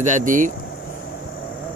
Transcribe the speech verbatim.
Ada di